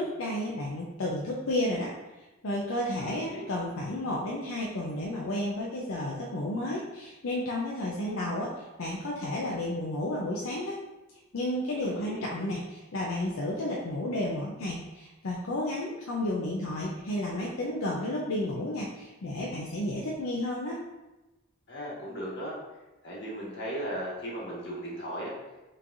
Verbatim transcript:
Trước đây á, bạn từng thức khuya rồi đó, rồi cơ thể á, cần khoảng một đến hai tuần để mà quen với cái giờ giấc ngủ mới. Nên trong cái thời gian đầu á, bạn có thể là bị buồn ngủ vào buổi sáng đó. Nhưng cái điều quan trọng nè là bạn giữ cái lịch ngủ đều mỗi ngày và cố gắng không dùng điện thoại hay là máy tính gần cái lúc đi ngủ nha, để bạn sẽ dễ thích nghi hơn đó. À, cũng được đó. Tại vì mình thấy là khi mà mình dùng điện thoại á,